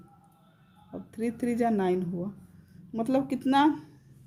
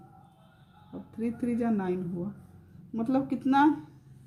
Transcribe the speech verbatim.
अब three three जा nine हुआ, मतलब कितना